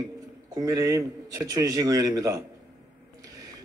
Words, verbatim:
국민의힘 최춘식 의원입니다.